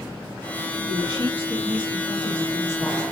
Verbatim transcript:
The sheep's feet used to be planted in these spots.